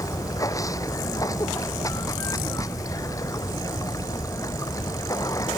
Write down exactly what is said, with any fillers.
(no speech)